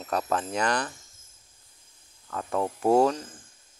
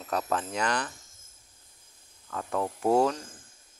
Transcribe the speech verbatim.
kelengkapannya ataupun